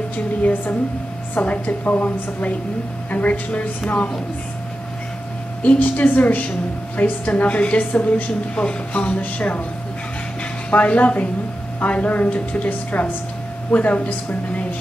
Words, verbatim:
Judaism, selected poems of Leighton, and Richler's novels. Each desertion placed another disillusioned book upon the shelf. By loving, I learned to distrust without discrimination.